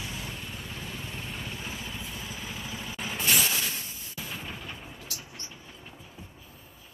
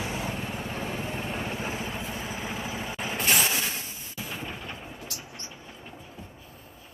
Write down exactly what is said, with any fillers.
(no speech)